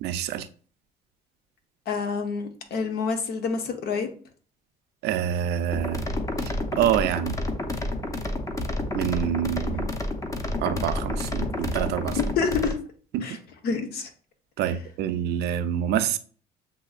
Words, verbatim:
ماشي اسألي. أم الممثل ده مثل قريب؟ اه آه، يعني من أربع خمس سنين، من ثلاث أربع سنين. ماشي. طيب الممثل